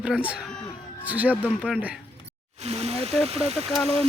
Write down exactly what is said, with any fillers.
Friends చూసేద్దాం పండి. మనమైతే ఎప్పుడైతే కాలువ